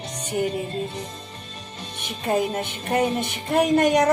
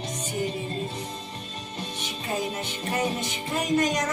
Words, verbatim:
Sererere. Shikaina, shikaina, shikaina ya